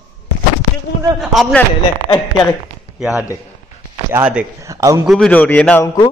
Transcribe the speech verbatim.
अपना ले ले, यार देख यहाँ देख यहाँ देख, अंकु भी रो रही है ना अंकु।